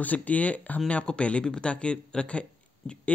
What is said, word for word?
हो सकती है, हमने आपको पहले भी बता के रखा है।